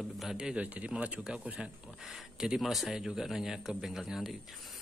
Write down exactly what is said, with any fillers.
lebih berhadiah, jadi malah juga aku jadi malah saya juga nanya ke bengkelnya nanti